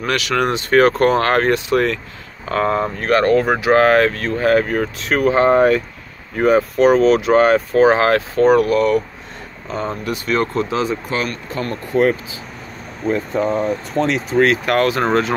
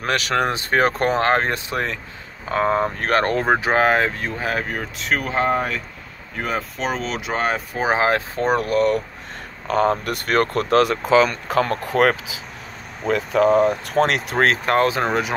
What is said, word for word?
Mission in this vehicle, obviously, um, you got overdrive, you have your two high, you have four-wheel drive, four high, four low. Um, this vehicle does come, come equipped with uh, twenty-three thousand original